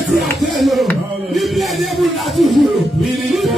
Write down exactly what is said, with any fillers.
Níbi ẹ̀dẹ́gbùn láti fún un.